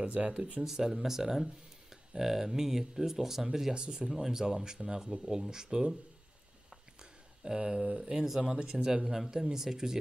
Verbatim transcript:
cəhəti üçün Səlim məsələn min yeddi yüz doxsan bir Yazıçı sülhünü o imzalamışdı, məğlub olmuşdu. Eyni zamanda ikinci Əbdülhəmiddə min səkkiz yüz